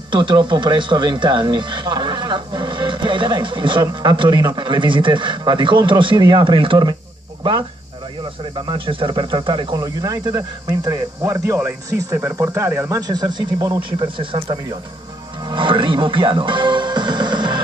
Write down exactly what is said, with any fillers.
Tu troppo presto a vent'anni. A Torino per le visite, ma di contro si riapre il tormento di Pogba. Raiola sarebbe a Manchester per trattare con lo United, mentre Guardiola insiste per portare al Manchester City Bonucci per sessanta milioni. Primo piano.